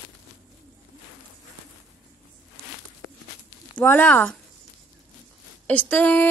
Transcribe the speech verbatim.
Voilà. Este